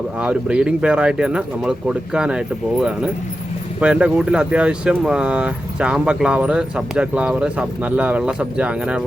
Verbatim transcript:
ആ ഒരു ബ്രീഡിംഗ് പെയറായിട്ട് തന്നെ നമ്മൾ കൊടുക്കാനായിട്ട് പോവുകയാണ്. ഇപ്പോൾ എൻ്റെ കൂട്ടിൽ അത്യാവശ്യം ചാമ്പ ക്ലാവർ, സബ്ജ ക്ലാവർ, സബ് നല്ല വെള്ള സബ്ജ അങ്ങനെയുള്ള